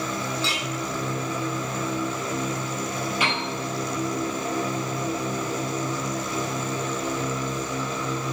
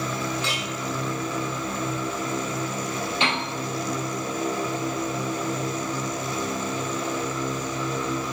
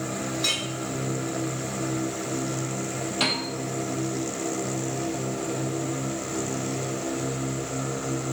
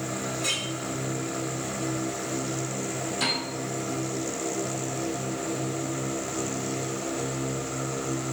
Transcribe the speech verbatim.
(no speech)